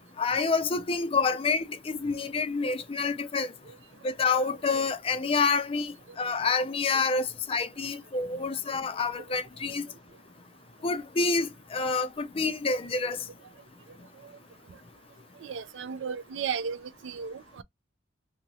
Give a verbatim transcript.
I also think government is needed national defense. Without uh, any army, uh, army or a society force, uh, our countries could be uh, could be in dangerous. Yes, I'm totally agree with you.